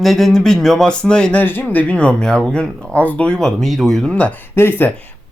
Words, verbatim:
Nedenini bilmiyorum. Aslında enerjiyim de bilmiyorum ya. Bugün az da uyumadım. İyi de uyudum da. Neyse.